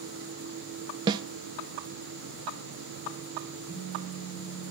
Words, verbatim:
(no speech)